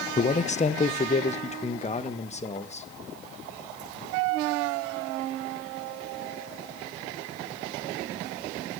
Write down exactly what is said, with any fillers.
To what extent they forget is between God and themselves.